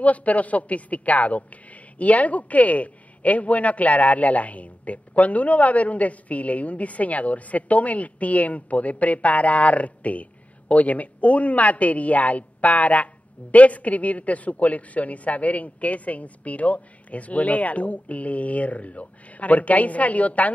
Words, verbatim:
pero sofisticados. Y algo que es bueno aclararle a la gente, cuando uno va a ver un desfile y un diseñador se tome el tiempo de prepararte, óyeme, un material para describirte su colección y saber en qué se inspiró, es bueno Léalo. tú leerlo. Para porque entender. Ahí salió tan